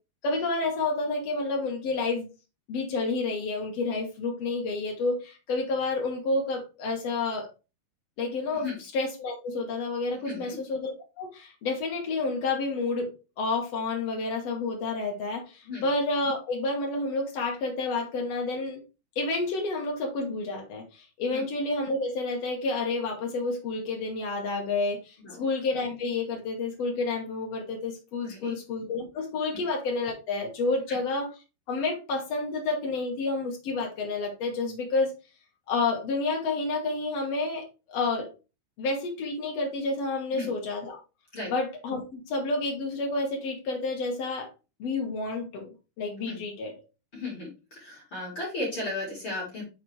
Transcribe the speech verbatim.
कभी-कभार ऐसा होता था कि मतलब उनकी लाइफ़ भी चल ही रही है, उनकी लाइफ़ रुक नहीं गई है, तो कभी-कभार उनको कब ऐसा like you know hmm, stress महसूस होता था वगैरह कुछ हुँ, हुँ। महसूस होता था, तो डेफ़िनेटली उनका भी मूड ऑफ ऑन वगैरह सब होता रहता है। हुँ, पर अ, एक बार मतलब हम लोग स्टार्ट करते हैं बात करना, देन इवेंचुअली हम लोग सब कुछ भूल जाते हैं। हुँ, इवेंचुअली हम लोग ऐसे रहते हैं कि अरे वापस से वो स्कूल के दिन याद आ गए, वाओ! स्कूल के टाइम पे ये करते थे, स्कूल के टाइम पे वो करते थे, स्कूल, स्कूल, ग्रेट। स्कूल, तो हम लोग स्कूल की हुँ, बात करने लगते हैं। जो हुँ, जगह हमें पसंद तक नहीं थी, हम उसकी बात करने लगते हैं जस्ट बिकॉज़ अ, दुनिया कहीं न कहीं हमें अ, वैसे ट्रीट नहीं करती जैसा हमने हुँ, सोचा था। राइट। बट हम सब लोग एक-दूसरे को ऐसे ट्रीट करते हैं जैसा we want to like B hmm, treated. हुँ, हुँ। अ, काफ़ी अच्छा लगा जैसे आपने